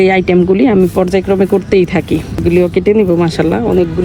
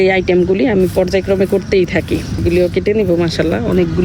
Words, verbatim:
এই আইটেমগুলি আমি পর্যায়ক্রমে করতেই থাকি। এগুলিও কেটে নিব, মাশাআল্লাহ অনেকগুলো